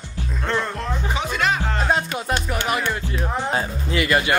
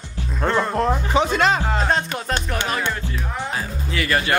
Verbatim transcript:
Close enough. Uh, that's close. That's close. I'll give it to you. Uh, Here you go, Joe.